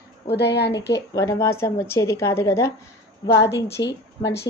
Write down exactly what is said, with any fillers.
ఉదయానికే వనవాసం వచ్చేది కాదు కదా. వాదించి మనిషి